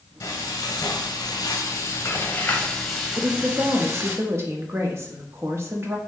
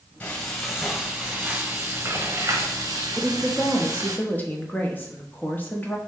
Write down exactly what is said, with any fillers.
It is the goal to see ability and grace in the course and